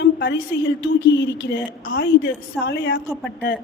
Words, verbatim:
பரிசையில் தூக்கி இருக்கிற ஆயுத சாலையாக்கப்பட்ட